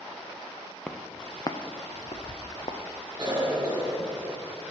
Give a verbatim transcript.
(no speech)